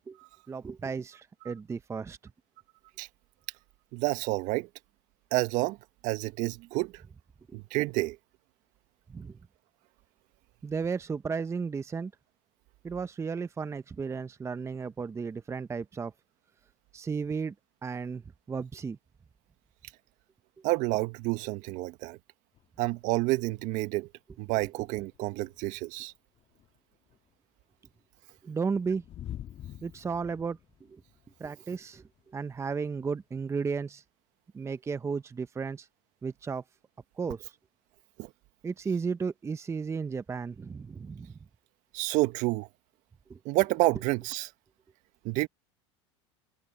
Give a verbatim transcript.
lopsided at the first. That's all right, as long as it is good. Did they? They were surprising decent. It was really fun experience learning about the different types of seaweed and wabsi. I would love to do something like that. I'm always intimidated by cooking complex dishes. Don't be. It's all about practice and having good ingredients make a huge difference, which of of course it's easy to it's easy in Japan. So true. What about drinks? Did